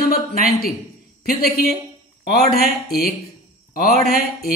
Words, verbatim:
number nineteen, फिर देखिए odd है एक, ऑड है एक